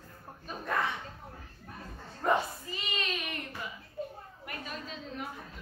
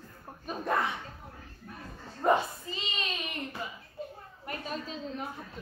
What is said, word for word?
Receive! My dog doesn't know how to